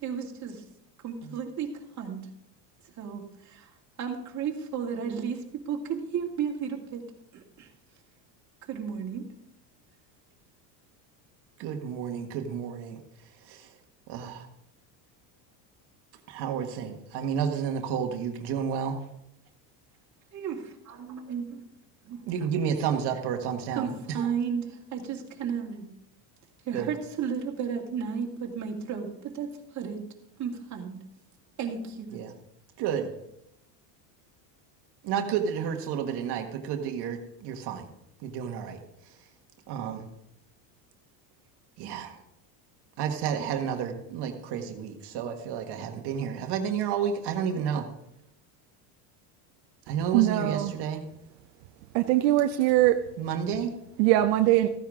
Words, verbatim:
it was just completely gone. So I'm grateful that at least people could hear me a little bit. Good morning. Good morning, good morning. Uh, how are things? I mean, other than the cold, are you doing well? I am fine. You can give me a thumbs up or a thumbs down. I'm fine. I just kind of, it good. hurts a little bit at night with my throat, but that's about it. I'm fine. Thank you. Yeah, good. Not good that it hurts a little bit at night, but good that you're you're fine. You're doing all right. Um, yeah. I've had had another like crazy week, so I feel like I haven't been here. Have I been here all week? I don't even know. I know I wasn't no. here yesterday. I think you were here Monday? Yeah, Monday.